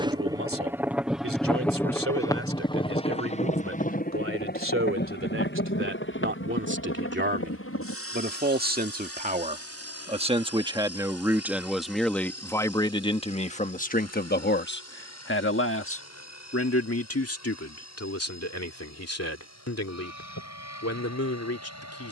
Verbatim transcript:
individual muscle. His joints were so elastic and his every movement glided so into the next that not once did he jar me. But a false sense of power, a sense which had no root and was merely vibrated into me from the strength of the horse, had, alas, rendered me too stupid to listen to anything he said. Ending leap. When the moon reached the key